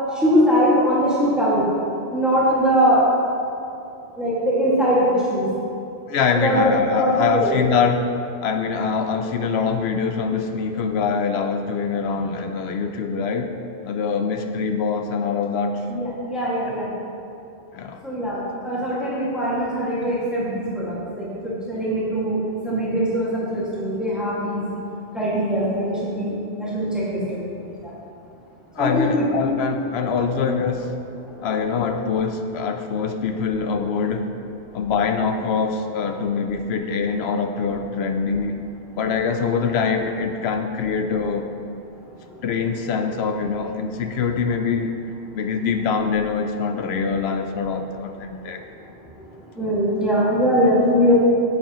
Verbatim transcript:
shoe size on the shoe towel, not on the like the inside of the shoes. Yeah, I mean, I, What I, what I- you I've seen think? that. I mean, I, I've seen a lot of videos from the sneaker guy that was doing around in uh, YouTube, right? Uh, The mystery box and all of that. Yeah, yeah, yeah, yeah. Yeah. So yeah, uh, certain requirements are there to accept these products. Like if you're selling it to some retail stores, some thrift stores, they have these criteria that it should be that should be checklisted like that. So I mean, and, and, and and also, I guess, uh, you know, at first, at first, people uh, would uh, buy knockoffs uh, to maybe fit in or appear trendy. But I guess over the time, it can create a strange sense of, you know, insecurity, maybe because deep down they know it's not real and it's not au- authentic. mm, yeah, yeah, yeah. To be